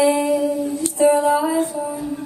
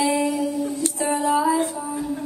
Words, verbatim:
The life on